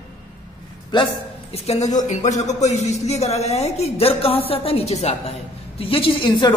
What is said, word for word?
plus इसके अंदर जो इनवर्ट शॉक को इसलिए करा गया है कि जर्क कहां से आता है, नीचे से आता है, तो ये चीज इंसर्ट